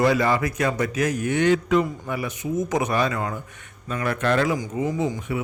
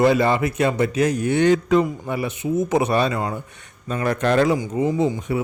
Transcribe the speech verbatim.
ലാഭിക്കാൻ പറ്റിയ ഏറ്റവും നല്ല സൂപ്പർ സാധനമാണ്. നിങ്ങളുടെ കരളും കൂമ്പും